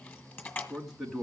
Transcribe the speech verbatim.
towards the door.